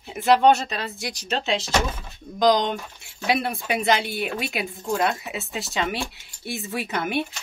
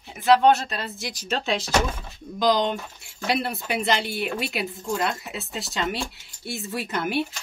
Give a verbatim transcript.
zawożę teraz dzieci do teściów, bo będą spędzali weekend w górach z teściami i z wujkami.